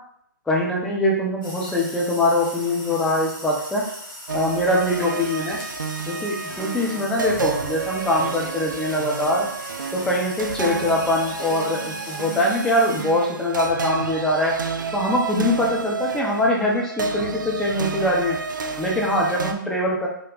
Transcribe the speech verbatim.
कहीं ना कहीं ये तुमने बहुत सही किया, तुम्हारा ओपिनियन जो रहा इस बात पे आ, मेरा भी एक ओपिनियन है, क्योंकि क्योंकि इसमें ना देखो जैसे हम काम करते रहते हैं लगातार, तो कहीं ना कहीं चिड़चिड़ापन और होता है ना कि यार बॉस इतना ज़्यादा काम दिया जा रहा है, तो हमें खुद नहीं पता चलता कि हमारी हैबिट्स किस तरीके से चेंज होती जा रही हैं। लेकिन हाँ, जब हम ट्रेवल कर